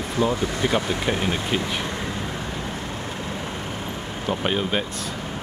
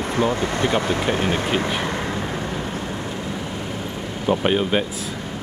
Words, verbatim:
Floor to pick up the cat in the cage. Toa Payoh Vets